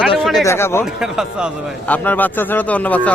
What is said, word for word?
দর্শককে দেখাবো। আপনার বাচ্চা ছাড়া তো অন্য বাচ্চা